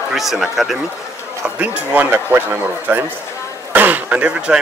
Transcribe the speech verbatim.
Christian Academy. I've been to Rwanda quite a number of times, and every time